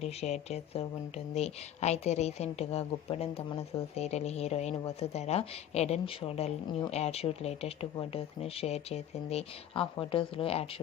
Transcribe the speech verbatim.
Share చేస్తూ ఉంటుంది. అయితే రీసెంట్గా గుప్పడంత మనసు serial heroine Vasudhara head and shoulder new ad shoot latest ఫొటోస్ను share చేసింది. ఆ ఫొటోస్లో యాడ్ షూట్